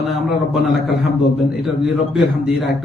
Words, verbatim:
আমরা রব্বানা লাকাল হামদ বলবেন, এটা রব্বিল হামদ এর